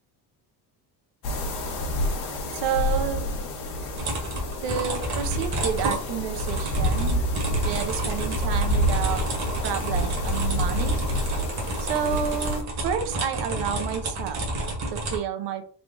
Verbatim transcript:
So, to proceed with our conversation, we are spending time without problems and money. So, first, I allow myself to feel my